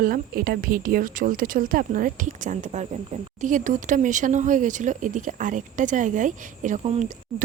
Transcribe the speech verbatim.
করলাম এটা ভিডিওর চলতে চলতে আপনারা ঠিক জানতে পারবেন। এদিকে দুধটা মেশানো হয়ে গেছিলো, এদিকে আরেকটা জায়গায় এরকম